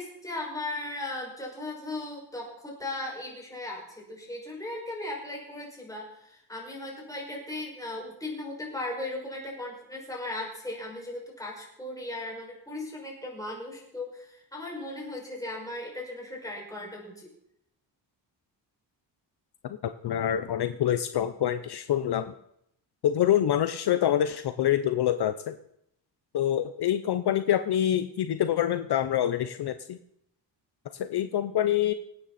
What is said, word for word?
যে আমার আ যথাযথ দক্ষতা এই বিষয়ে আছে। তো সেজন্যই আরকি আমি এপ্লাই করেছি বা আমি হয়তোবা এটাতে আ উত্তীর্ণ হতে পারবো এরকম একটা কনফিডেন্স আমার আছে। আমি যেহেতু কাজ করি আর আমি অনেক পরিশ্রমী একটা মানুষ। তো আমার মনে হয়েছে যে আমার এটার জন্য আসলে ট্রাই করাটা উচিত। আ আপনার অনেকগুলো স্ট্রং পয়েন্ট শুনলাম। তো ধরুন মানুষ হিসেবে তো আমাদের সকলেরই দুর্বলতা আছে। তো এই কোম্পানিকে আপনি কি দিতে পারবেন তা আমরা অলরেডি শুনেছি। আচ্ছা এই কোম্পানি